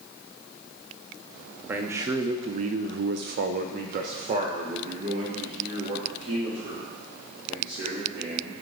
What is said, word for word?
I am sure that the reader who has followed me thus far will be willing to hear what became of her, and Sarah Dan